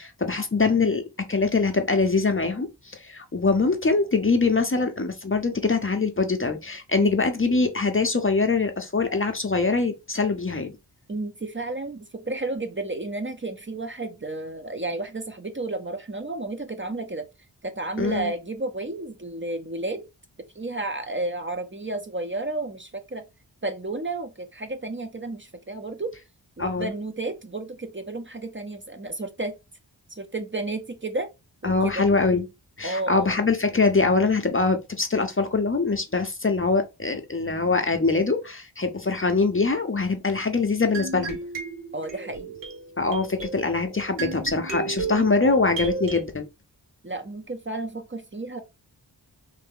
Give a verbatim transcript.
فبحس ده من الاكلات اللي هتبقى لذيذه معاهم. وممكن تجيبي مثلا، بس برضو انت كده هتعلي البادجت قوي، انك بقى تجيبي هدايا صغيره للاطفال، العاب صغيره يتسلوا بيها يعني. انت فعلا بتفكري حلو جدا، لان انا كان في واحد آه، يعني واحده صاحبته لما رحنا لها مامتها كانت عامله كده، كانت عامله امم جيف اويز للولاد فيها آه، عربيه صغيره ومش فاكره بالونه، وكانت حاجه تانية كده مش فاكراها برضو، اه وبنوتات برضو كانت جايبه لهم حاجه تانية، بس انا سورتات سورتات بناتي كده اه وكده. حلوه قوي. اه اه اه. بحب الفكره دي. اولا هتبقى بتبسط الاطفال كلهم، مش بس اللي هو اللي هو عيد ميلاده، هيبقوا فرحانين بيها وهتبقى الحاجه لذيذه بالنسبه لهم. اه ده حقيقي. فاه فكره الالعاب دي حبيتها بصراحه، شفتها مره وعجبتني جدا. لا ممكن فعلا افكر فيها.